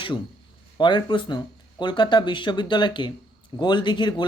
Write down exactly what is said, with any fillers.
পরের প্রশ্ন, কলকাতা বিশ্ববিদ্যালয়কে গোলদিঘির গোলাপ